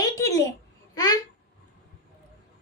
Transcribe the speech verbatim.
ହେଇଥିଲେ।